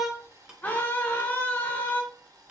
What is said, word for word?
(no speech)